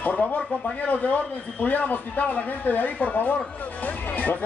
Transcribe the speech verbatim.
Por favor, compañeros de orden, si pudiéramos quitar a la gente de ahí, por favor.